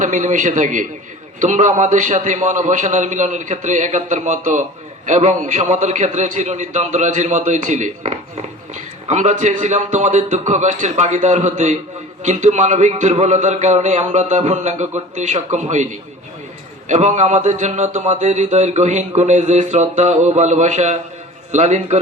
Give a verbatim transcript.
মিলেমিশে থাকি। তোমরা আমাদের সাথে মনোবাসনার মিলনের ক্ষেত্রে একাত্মের মতো এবং সমতার ক্ষেত্রে চিরনির্ধান্ত রাজির মতোই ছিলে। আমরা চেয়েছিলাম তোমাদের দুঃখ কষ্টের ভাগিদার হতে, কিন্তু মানবিক দুর্বলতার কারণে আমরা তা পূর্ণাঙ্গ করতে সক্ষম হইনি। এবং আমাদের জন্য তোমাদের হৃদয়ের গহীন কোণে যে শ্রদ্ধা ও ভালোবাসা লালিন করে